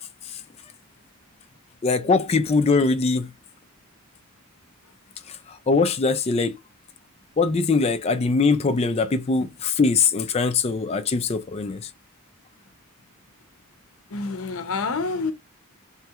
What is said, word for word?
like what people don't really, or what should I say, like what do you think like are the main problems that people face in trying to achieve self awareness? Mm, um